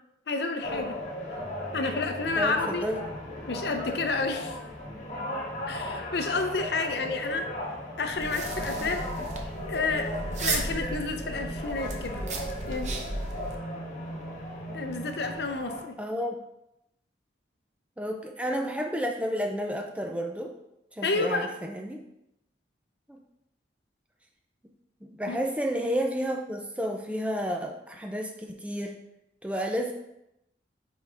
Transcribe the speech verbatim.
عايزه اقول حاجه، انا في الافلام العربي مش قد كده قوي. مش قصدي حاجه، يعني انا اخري معاك في الافلام آه كانت نزلت في الالفينات كده، يعني بالذات الافلام المصري. اه اوكي، انا بحب الافلام الاجنبي اكتر برضو عشان تبقى ايوه عارفه يعني. بحس ان هي فيها قصه وفيها احداث كتير، تبقى لازم